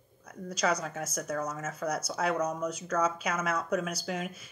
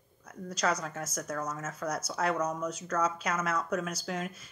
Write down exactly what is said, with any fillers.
the child's not going to sit there long enough for that. So I would almost drop, count them out, put them in a spoon,